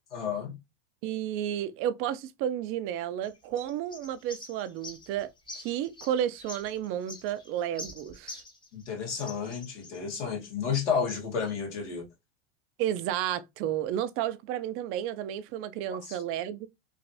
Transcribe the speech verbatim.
Aham. E eu posso expandir nela como uma pessoa adulta que coleciona e monta Legos. Interessante, interessante. Nostálgico pra mim, eu diria. Exato. Nostálgico pra mim também. Eu também fui uma criança Nossa. Lego.